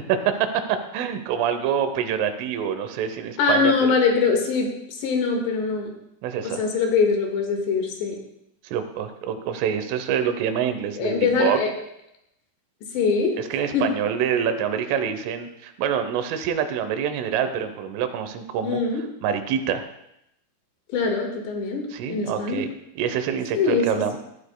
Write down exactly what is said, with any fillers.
Como algo peyorativo, no sé si en Ah, España, no, pero vale, creo, sí, sí, no, pero no. no es O sea, eso. sé lo que dices, lo puedes decir, sí. Sí, lo- o, o- o sea, esto es lo que llaman en inglés Empieza, Ladybug. eh, Es sí. que en español de Latinoamérica le dicen, bueno, no sé si en Latinoamérica en general, pero en Colombia lo conocen como Mm, mariquita. claro, aquí también, ¿Sí? en Ok. España. Y ese es el insecto del Sí, que sí, hablamos. sí.